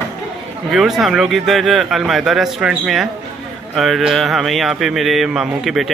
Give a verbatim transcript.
viewers, हम लोग इधर अलमायदा रेस्टोरेंट में हैं और हमें यहाँ पे मेरे मामू के बेटे